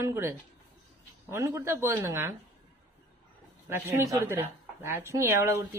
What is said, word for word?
ஒன்று கொடு, ஒன்று கொடுத்தா போதுங்க. லட்சுமி கொடுத்துரு. லட்சுமி எவ்வளோ கொடுத்தி